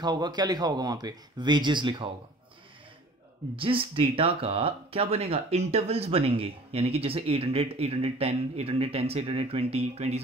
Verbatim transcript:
लिखा होगा, क्या लिखा होगा वहां पे, वेजेस लिखा होगा। जिस डेटा का क्या बनेगा, इंटरवल्स बनेंगे, यानी कि जैसे eight hundred, eight hundred ten, eight hundred ten से एट हंड्रेड ट्वेंटी, ट्वेंटी